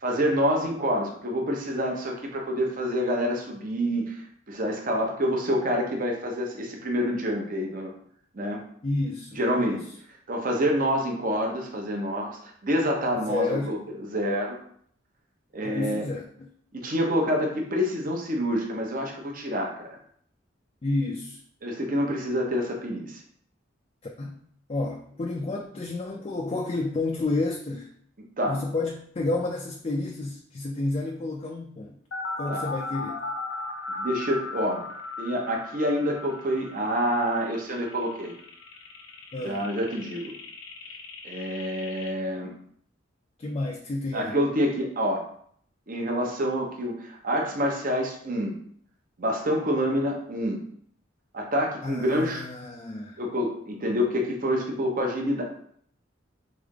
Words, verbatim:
fazer nós em cordas, porque eu vou precisar disso aqui para poder fazer a galera subir, precisar escalar, porque eu vou ser o cara que vai fazer esse primeiro jump aí, né? Isso. Geralmente. Isso. Então, fazer nós em cordas, fazer nós, desatar nós, zero. zero. É, zero. E tinha colocado aqui precisão cirúrgica, mas eu acho que eu vou tirar, cara. Isso. Esse aqui não precisa ter essa perícia. Tá. Ó, por enquanto a gente não colocou aquele ponto extra. Tá. Você pode pegar uma dessas perícias que você tem zero e colocar um ponto. Qual tá. Você vai querer? Deixa eu, ó, tem, aqui ainda foi, ah, eu sei onde eu coloquei. É. Já, já te digo. É... que mais que você tem? Aqui eu tenho aqui, ó, em relação ao que o Artes Marciais um, Bastão com Lâmina um, Ataque com ah. Gancho, eu, entendeu? Porque aqui foi isso que colocou agilidade.